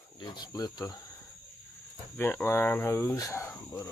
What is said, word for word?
Did split the vent line hose, but